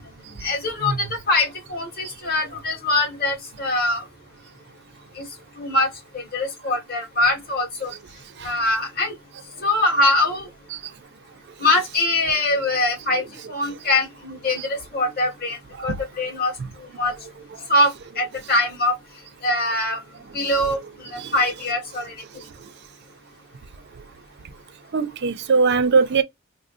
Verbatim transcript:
As you know that the five G phones is uh, today's world that's uh, is too much dangerous for their birds also. Uh, and so how much a five G phone can dangerous for the brain because the brain was too much soft at the time of uh, below uh, five years or anything. Okay, so I'm totally